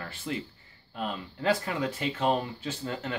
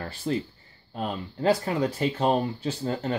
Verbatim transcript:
our sleep. Um, and that's kind of the take home, just in a, in a